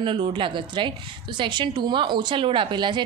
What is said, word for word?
નો load લાગે છે, right. તો સેક્શન ટુમાં ઓછા લોડ આપેલા છે